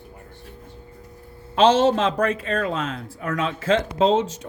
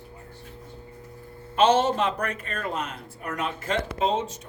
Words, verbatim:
All my brake air lines are not cut, bulged,